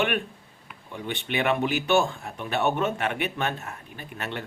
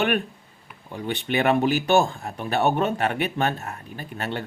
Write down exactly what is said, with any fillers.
Always play rambolito. Atong daog ron, target man. Ah, di na kinahanglan